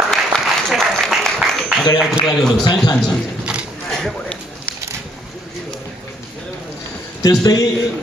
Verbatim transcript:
अगर आप टुक्रा के लोग चाहिँ खान्छ। त्यस्तै